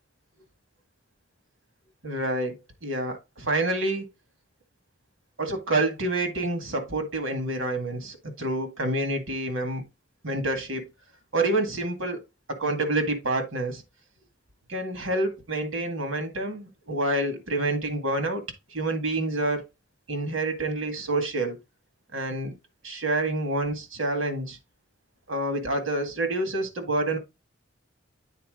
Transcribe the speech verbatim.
Right. Yeah. Finally, also cultivating supportive environments through community mem- mentorship or even simple accountability partners can help maintain momentum while preventing burnout. Human beings are inherently social, and sharing one's challenge uh, with others reduces the burden